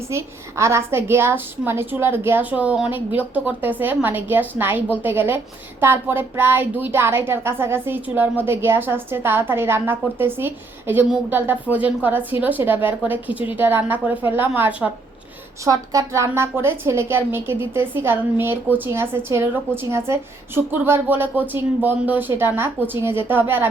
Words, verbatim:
আর আজকে গ্যাস মানে চুলার গ্যাসও অনেক বিরক্ত করতেছে, মানে গ্যাস নাই বলতে গেলে। তারপরে প্রায় দুইটা আড়াইটার কাছাকাছি চুলার মধ্যে গ্যাস আসছে, তাড়াতাড়ি রান্না করতেছি। এই যে মুগ ডালটা ফ্রোজেন করা ছিল সেটা বের করে খিচুড়িটা রান্না করে ফেললাম, আর শর্ট শর্টকাট রান্না করে ছেলেকে আর মেয়েকে দিতেছি, কারণ মেয়ের কোচিং আছে, ছেলেরও কোচিং আছে। শুক্রবার বলে কোচিং বন্ধ সেটা না, কোচিংয়ে যেতে হবে। আর